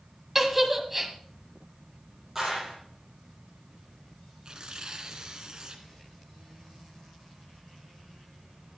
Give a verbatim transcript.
(no speech)